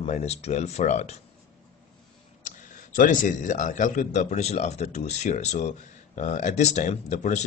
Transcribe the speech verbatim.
minus twelve farad. So what it says is uh, calculate the potential of the two spheres. So uh, at this time the potential